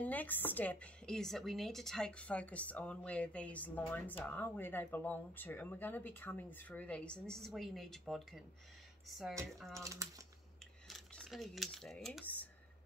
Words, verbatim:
The next step is that we need to take focus on where these lines are, where they belong to, and we're going to be coming through these, and this is where you need your bodkin. So um, I'm just going to use these.